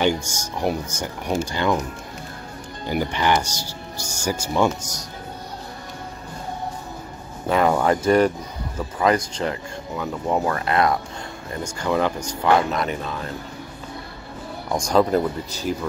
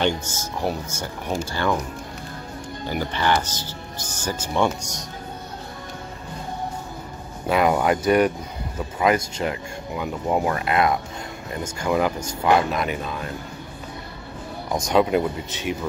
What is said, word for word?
home hometown in the past six months. Now, I did the price check on the Walmart app, and it's coming up as five ninety-nine. I was hoping it would be cheaper.